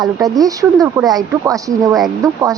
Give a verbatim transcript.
আলুটা দিয়ে সুন্দর করে একটু কষিয়ে নেবো, একদম কষ